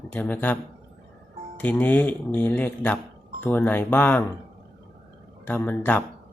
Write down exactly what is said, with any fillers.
ใช่ไหมครับทีนี้มีเลขดับตัวไหนบ้างถ้ามันดับ